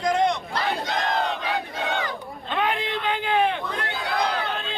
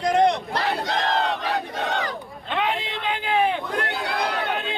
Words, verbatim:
करो, बंद करो, बंद करो। हमारी मांगे पूरी करो।